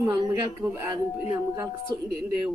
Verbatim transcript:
magaalka bab aadan inaan magaalka soo indheeyo